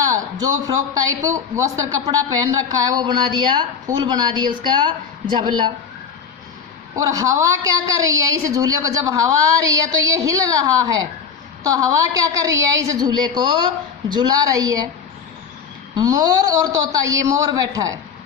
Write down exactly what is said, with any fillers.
जो frock type वस्त्र कपड़ा पहन रखा है वो बना दिया, फूल बना दिया उसका जबला। और हवा क्या कर रही है इस झूले को, जब हवा आ रही है तो ये हिल रहा है, तो हवा क्या कर रही है इस झूले को झुला रही है। मोर और तोता, ये मोर बैठा है,